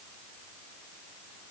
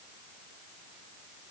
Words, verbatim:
(no speech)